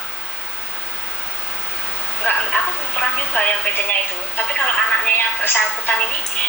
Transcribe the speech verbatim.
Enggak, aku belum pernah nyoba yang bedanya itu. Tapi kalau anaknya yang bersangkutan ini